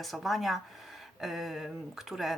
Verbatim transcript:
zainteresowania, które